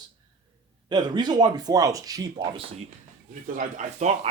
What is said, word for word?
Yeah, the reason why before I was cheap, obviously, is because I, I thought